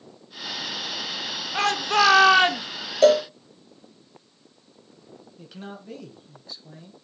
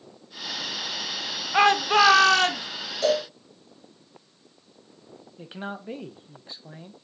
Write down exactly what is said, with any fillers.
It cannot be, he exclaimed.